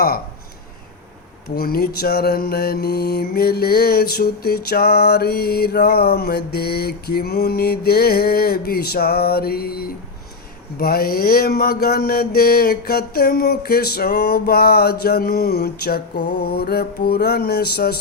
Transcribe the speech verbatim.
पुनि चरणनी मिले सुतचारी, राम देखी मुनि देह विसारी। भये मगन देखत मुख शोभा, जनु चकोर पुरन सस